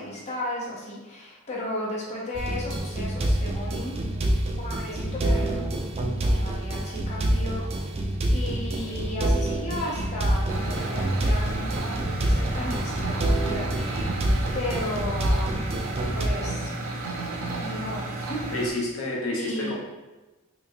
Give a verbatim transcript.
amistades o así, pero después de eso, pues eso, llegó un jovencito que en realidad sí cambió y así sigue hasta ya pero pues no. ¿Le hiciste, le hiciste Y